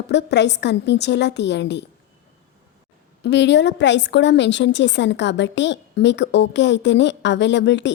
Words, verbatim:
అప్పుడు ప్రైస్ కనిపించేలా తీయండి. వీడియోలో ప్రైస్ కూడా మెన్షన్ చేశాను కాబట్టి మీకు ఓకే అయితేనే అవైలబిలిటీ